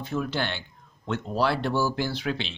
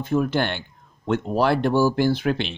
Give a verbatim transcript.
fuel tank with white double pin stripping.